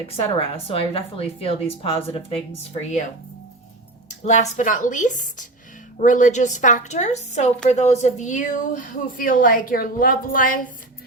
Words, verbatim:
et cetera. So I definitely feel these positive things for you. Last but not least, religious factors. So for those of you who feel like your love life